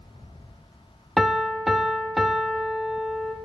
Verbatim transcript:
(no speech)